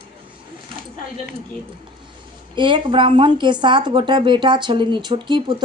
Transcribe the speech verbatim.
एक ब्राह्मण के सात गोटा बेटा छलनि। छोटकी पुतौह